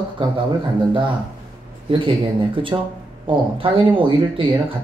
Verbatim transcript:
극한값을 갖는다 이렇게 얘기했네. 그쵸? 어 당연히 뭐 이럴 때 얘는 같은